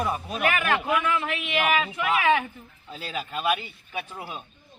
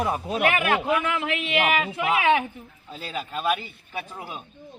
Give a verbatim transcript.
રાખો રાખો નામ હે યાર શું તું અલે રખાવારી કચરો